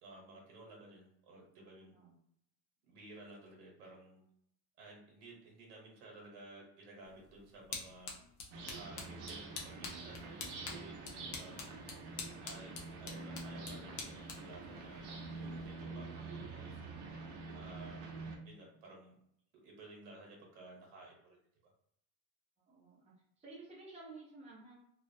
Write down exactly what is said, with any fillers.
Ah, mga tinola gano'n or 'di ba yung Oo. bihira lang talaga, eh, parang, ah, hindi hindi namin siya talaga ginagamit dun sa mga, ah, usually pag minsan kasi 'di ba, ay ayaw na ayaw nga namin ng lasa niya yung medyo maanghang tapos, ah, yun nga parang iba yung lasa niya pagka nakain mo rin, 'di ba? Oo, ah, so ibig sabihin hindi ka mahilig sa maanghang?